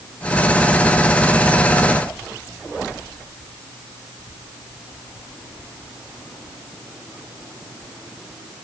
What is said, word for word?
(no speech)